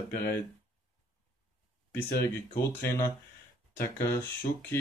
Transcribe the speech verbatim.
Der bisherige Co-Trainer Takashuki